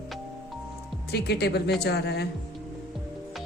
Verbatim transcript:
Three के table में जा रहा है।